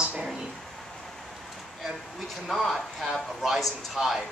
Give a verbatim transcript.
prosperity. And we cannot have a rising tide